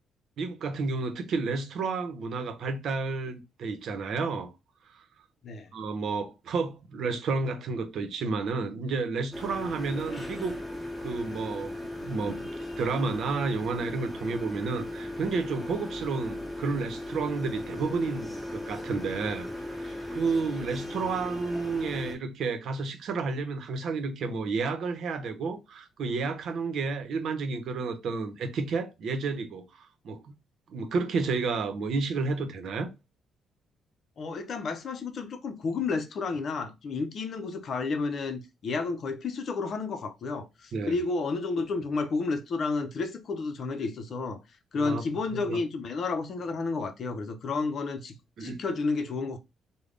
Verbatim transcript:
미국 같은 경우는 특히 레스토랑 문화가 발달돼 있잖아요. 네. 어, 뭐, 펍, 레스토랑 같은 것도 있지만은, 이제 레스토랑 하면은 미국 그 뭐, 뭐, 드라마나 영화나 이런 걸 통해 보면은 굉장히 좀 고급스러운 그런 레스토랑들이 대부분인 것 같은데, 그 레스토랑에 이렇게 가서 식사를 하려면 항상 이렇게 뭐 예약을 해야 되고, 그 예약하는 게 일반적인 그런 어떤 에티켓, 예절이고, 뭐, 뭐 그렇게 저희가 뭐 인식을 해도 되나요? 어, 일단 말씀하신 것처럼 조금 고급 레스토랑이나 좀 인기 있는 곳을 가려면은 예약은 거의 필수적으로 하는 것 같고요. 네. 그리고 어느 정도 좀 정말 고급 레스토랑은 드레스 코드도 정해져 있어서 그런 아, 기본적인 좀 매너라고 생각을 하는 것 같아요. 그래서 그런 거는 지, 지켜주는 게 좋은 것